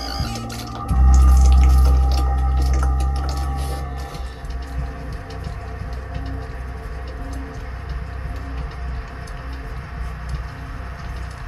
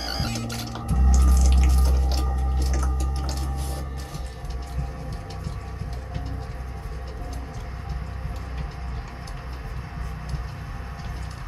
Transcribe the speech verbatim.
(no speech)